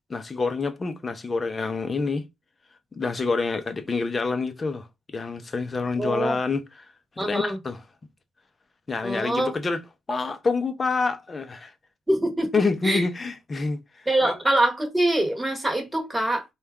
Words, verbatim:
Nasi gorengnya pun bukan nasi goreng yang ini, nasi goreng yang kayak di pinggir jalan gitu loh, yang sering-sering orang Oh, jualan, itu enak heeh. tuh. Nyari-nyari gitu Oh. kecil, "Pak, tunggu Pak!" Eh. Kalau kalau aku sih masak itu, Kak